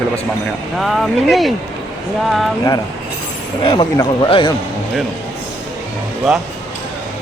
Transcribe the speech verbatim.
Labas mamaya. Nami na eh. Nami. Yan ah. Ay, mag-ina ko. Ay, yun. Ayun o. Diba?